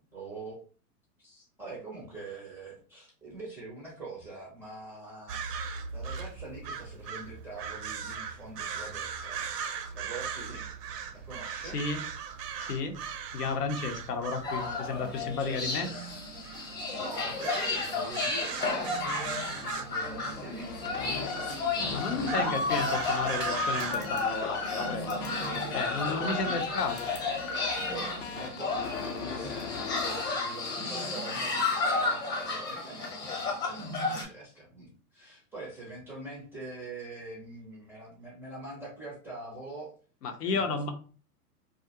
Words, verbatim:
Oh. Vabbè, comunque, invece una cosa, ma la ragazza lì che sta servendo i tavoli in fondo sulla destra, la conosci? La conosci? Sì, sì, si chiama Francesca, lavora qui, ti sembra più simpatica di me? Ma non sai che qui possono avere le persone che stanno lavorando? Eh, non, non mi sembra il caso. Poi se eventualmente me la, me, me la manda qui al tavolo. Ma io non...